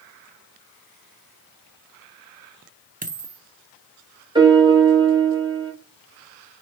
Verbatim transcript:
(no speech)